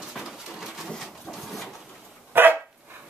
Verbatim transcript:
(no speech)